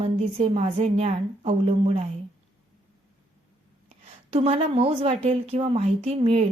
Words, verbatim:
संबंधीचे माझे ज्ञान अवलंबून आहे. तुम्हाला मौज वाटेल किंवा माहिती मिळेल